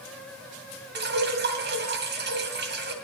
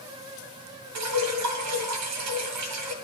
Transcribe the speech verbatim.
(no speech)